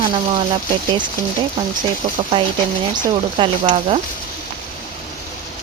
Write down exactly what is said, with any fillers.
మనము అలా పెట్టేసుకుంటే కొంచెంసేపు ఒక ఫైవ్ టెన్ మినిట్స్ ఉడకాలి బాగా.